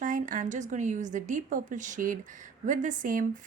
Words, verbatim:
line, I'm just going to use the deep purple shade with the same